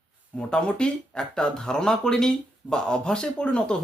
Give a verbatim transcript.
মোটামুটি একটা ধারণা করে নিই বা অভ্যাসে পরিণত